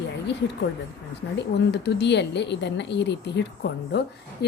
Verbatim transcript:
ಆಗಿ ಹಿಡ್ಕೊಳ್ಬೇಕು ಫ್ರೆಂಡ್ಸ್. ನೋಡಿ, ಒಂದು ತುದಿಯಲ್ಲಿ ಇದನ್ನು ಈ ರೀತಿ ಹಿಡ್ಕೊಂಡು